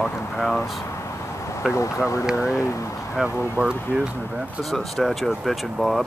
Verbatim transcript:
Walking palace, big old covered area. You can have little barbecues and events. This is a statue of Bitchin' Bob.